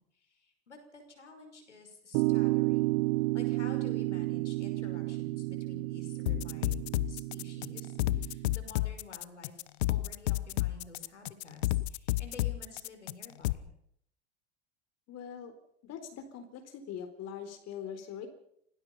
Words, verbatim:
But the challenge is staggering. Like, how do we manage interactions between these refined species, the modern wildlife already occupying those habitats, and the humans living nearby? Well, that's the complexity of large scale restoration.